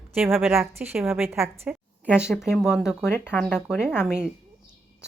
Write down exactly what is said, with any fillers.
যেভাবে রাখছি সেভাবেই থাকছে। গ্যাসের ফ্লেম বন্ধ করে ঠান্ডা করে আমি